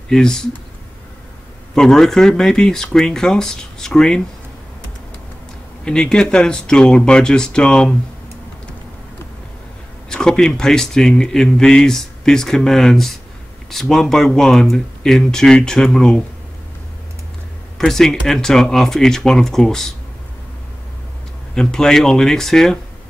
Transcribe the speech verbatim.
is Vuroku, maybe screencast screen, and you get that installed by just um, just copy and pasting in these these commands just one by one into terminal, pressing enter after each one, of course, and play on Linux here.